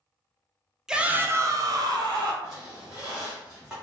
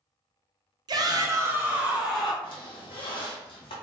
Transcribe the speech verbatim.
Get him!